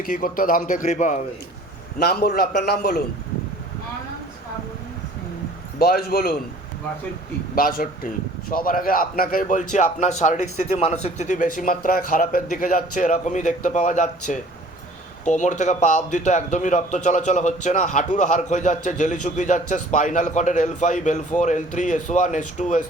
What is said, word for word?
কি করতে ধাম থেকে কৃপা হবে। নাম বলুন, আপনার নাম বলুন, বয়স বলুন। বাষট্টি। সবার আগে আপনাকেই বলছি, আপনার শারীরিক স্থিতি মানসিক স্থিতি বেশি মাত্রায় খারাপের দিকে যাচ্ছে, এরকমই দেখতে পাওয়া যাচ্ছে। কোমর থেকে পা অবধি তো একদমই রক্ত চলাচল হচ্ছে না, হাঁটুর হাড় ক্ষয়ে যাচ্ছে, জেলি শুকিয়ে যাচ্ছে, spinal কর্ডের L five L four L three S one S two S